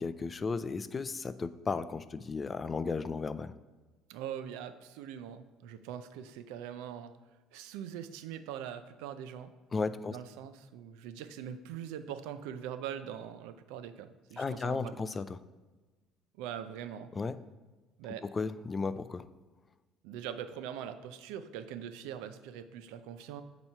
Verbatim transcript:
quelque chose. Est-ce que ça te parle quand je te dis un langage non verbal? Oh oui, absolument. Je pense que c'est carrément sous-estimé par la plupart des gens, Ouais, tu penses? dans le sens où je vais dire que c'est même plus important que le verbal dans la plupart des cas. C'est Ah justement carrément, tu penses ça toi? ouais, vraiment. Ouais? Beh, Pourquoi? Dis-moi pourquoi? déjà, beh, premièrement, la posture. Quelqu'un de fier va inspirer plus la confiance.